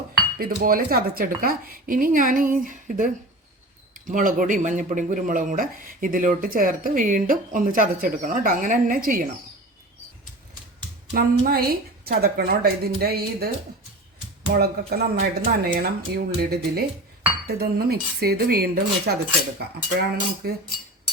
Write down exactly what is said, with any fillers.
ഇതുപോലെ ചതച്ചെടുക്കാം. ഇനി ഞാൻ ഈ ഇത് മുളക് പൊടിയും മഞ്ഞൾപ്പൊടിയും കുരുമുളകും കൂടെ ഇതിലോട്ട് ചേർത്ത് വീണ്ടും ഒന്ന് ചതച്ചെടുക്കണം കേട്ടോ. അങ്ങനെ തന്നെ ചെയ്യണം. നന്നായി ചതക്കണം കേട്ടോ. ഇതിൻ്റെ ഈ ഇത് മുളകൊക്കെ നന്നായിട്ട് നനയണം ഈ ഉള്ളിയുടെ ഇതിൽ. ഇതൊന്ന് മിക്സ് ചെയ്ത് വീണ്ടും ചതച്ചെടുക്കാം. അപ്പോഴാണ് നമുക്ക്